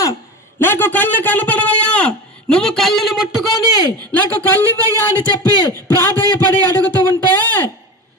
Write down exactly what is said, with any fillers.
నాకు కళ్ళు కనపడవయ్యా, నువ్వు కళ్ళుని ముట్టుకొని నాకు కళ్ళు ఇవ్వయ్యా అని చెప్పి ప్రాధేయపడి అడుగుతూ ఉంటే